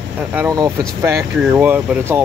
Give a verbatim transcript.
I don't know if it's factory or what, but it's all